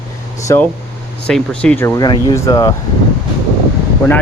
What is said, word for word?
So same procedure, we're going to use the we're not